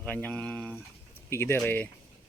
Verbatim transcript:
kanyang feeder eh